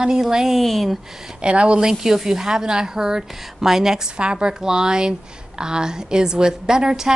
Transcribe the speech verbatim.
Bonnie Lane, and I will link you if you haven't heard. My next fabric line uh, is with Benartech.